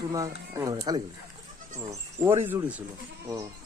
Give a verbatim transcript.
না খালি ওরই জুড়ি ছিল